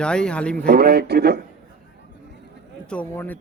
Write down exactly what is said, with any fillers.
যাই হালিম খাই তো